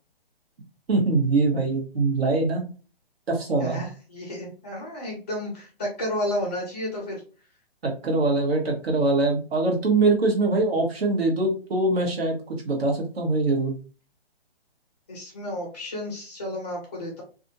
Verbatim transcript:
ये भाई लाए ना, टफ सवाल। ये है ना, एकदम टक्कर वाला होना चाहिए तो फिर। टक्कर वाला है भाई, टक्कर वाला है। अगर तुम मेरे को इसमें भाई ऑप्शन दे दो तो मैं शायद कुछ बता सकता हूँ भाई, जरूर। इसमें ऑप्शंस, चलो मैं आपको देता